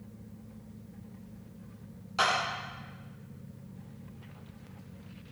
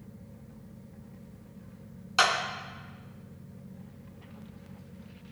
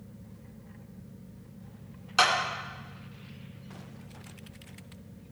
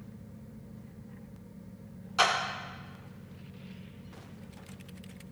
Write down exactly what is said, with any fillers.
(no speech)